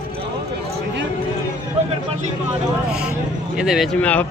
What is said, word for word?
ਇਹਦੇ ਵਿੱਚ ਮੈਂ